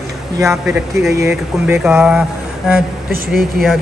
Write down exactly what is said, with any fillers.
यहाँ पे रखी गई है एक कुंभे का तशरीह किया